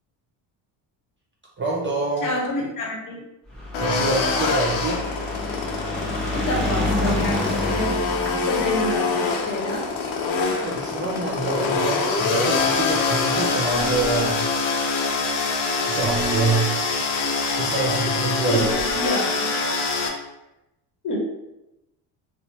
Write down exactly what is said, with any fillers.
Pronto? Ciao, come stai? Buonasera, tutto bene tu? Tutto a posto, grazie. Cosa hai mangiato per cena? Io questa sera ho mangiato un pasto tipico cinese chiamato soffio. Questa è la sentito di quello. Buono. Mh.